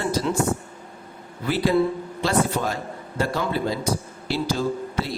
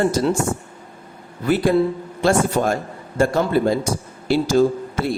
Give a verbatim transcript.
sentence, we can classify the complement into three.